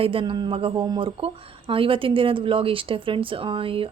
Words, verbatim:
ಇದೆ ನನ್ನ ಮಗ ಹೋಮ್ ವರ್ಕು. ಇವತ್ತಿನ ದಿನದ ವ್ಲಾಗ್ ಇಷ್ಟೇ ಫ್ರೆಂಡ್ಸ್.